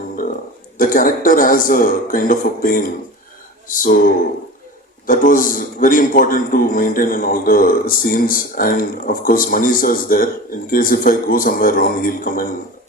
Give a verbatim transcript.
And, uh, the character has a kind of a pain, so that was very important to maintain in all the scenes. And of course Manish is there, in case if I go somewhere wrong, he'll come and